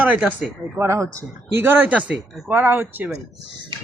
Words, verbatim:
করা হইতাছে করা হচ্ছে কি করা হইতাছে করা হচ্ছে ভাই।